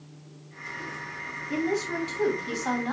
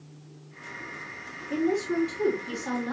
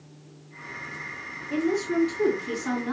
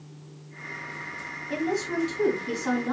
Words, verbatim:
In this room, too, he saw nothing.